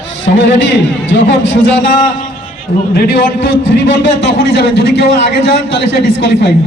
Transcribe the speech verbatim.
সবাই রেডি? যখন Sujana ready one two three বলবে তখনই যাবেন, যদি কেউ আগে যান তাহলে সে ডিসকোয়ালিফাই।